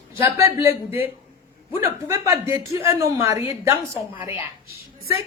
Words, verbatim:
J'appelle Blé Goudé. Vous ne pouvez pas détruire un homme marié dans son mariage. C'est